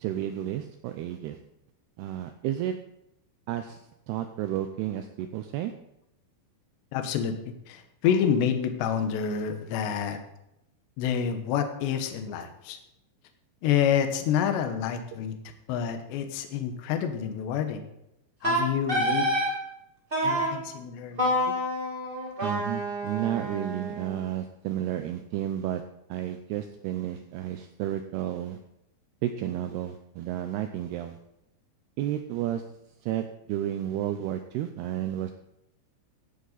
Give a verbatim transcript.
to read lists for ages. Uh, is it as thought provoking as people say? Absolutely. Really made me ponder that the what ifs in lives. It's not a light read, but it's incredibly rewarding. Have you read anything similar lately? Mm-hmm. Not really uh, similar in theme, but I just finished a historical fiction novel, The Nightingale. It was set during World War two and was